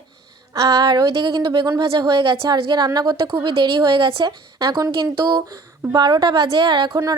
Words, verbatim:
আর ওইদিকে কিন্তু বেগুন ভাজা হয়ে গেছে। আজকে রান্না করতে খুবই দেরি হয়ে গেছে। এখন কিন্তু বারোটা বাজে আর এখনও